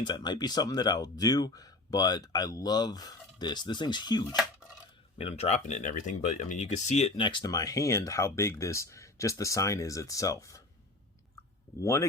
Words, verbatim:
That might be something that I'll do, but I love this. This thing's huge. I mean, I'm dropping it and everything, but I mean, you can see it next to my hand how big this, just the sign is itself. One